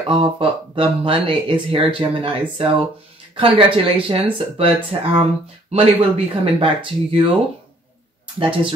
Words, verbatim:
of the money is here, Gemini. So congratulations, but um, money will be coming back to you. That is